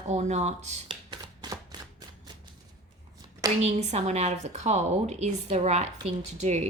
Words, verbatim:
or not bringing someone out of the cold is the right thing to do.